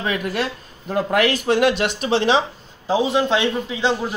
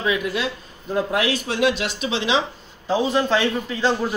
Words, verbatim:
போயிட்டு இருக்கு. இதோட பிரைஸ் பாத்தீங்கன்னா ஜஸ்ட் பாத்தீங்கன்னா பதினஞ்சு ஐம்பது தான் கொடுத்து